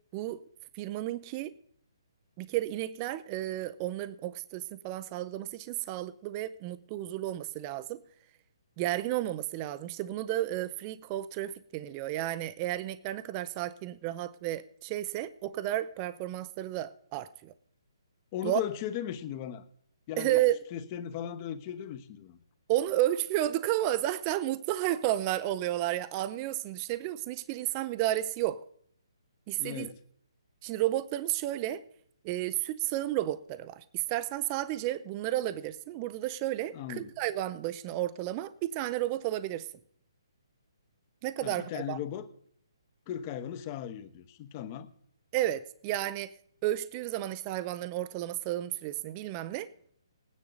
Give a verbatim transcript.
Bu firmanınki bir kere inekler, eee, onların oksitosin falan salgılaması için sağlıklı ve mutlu, huzurlu olması lazım. Gergin olmaması lazım. İşte buna da, eee, free cow traffic deniliyor. Yani eğer inekler ne kadar sakin, rahat ve şeyse o kadar performansları da artıyor. Onu da Doğal ölçüyor deme şimdi bana. Yani streslerini falan da ölçüyor deme şimdi bana. Onu ölçmüyorduk ama zaten mutlu hayvanlar oluyorlar ya. Anlıyorsun, düşünebiliyor musun? Hiçbir insan müdahalesi yok. İstediği Evet. Şimdi robotlarımız şöyle, e, süt sağım robotları var. İstersen sadece bunları alabilirsin. Burada da şöyle kırk Anladım. hayvan başına ortalama bir tane robot alabilirsin. Ne Ha, kadar bir tane hayvan? robot kırk hayvanı sağıyor diyorsun. Tamam. Evet, yani ölçtüğün zaman işte hayvanların ortalama sağım süresini bilmem ne.